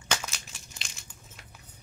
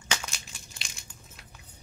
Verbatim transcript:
(no speech)